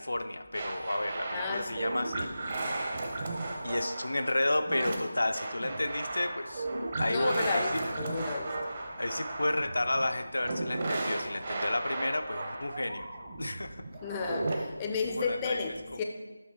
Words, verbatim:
California, pero a ver, ah, sí, llama así. Y eso es un enredo, pero total, si tú lo entendiste, pues... Ahí no, no me la he visto, no me la he visto. Ahí sí puedes retar a la gente a ver si la entendió. Si la entendió la primera, pues es un genio. Me dijiste Tenet, ¿sí?